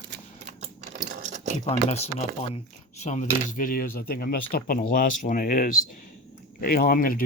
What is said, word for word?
Keep on messing up on some of these videos. I think I messed up on the last one of his. You know, I'm going to do